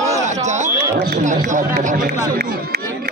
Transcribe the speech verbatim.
Raja.